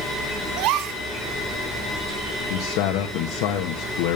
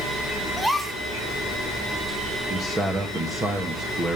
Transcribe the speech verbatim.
He sat up in silence, glaring.